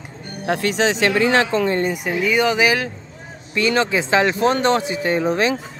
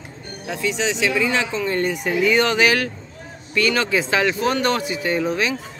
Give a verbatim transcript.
La fiesta decembrina con el encendido del pino que está al fondo, si ustedes lo ven.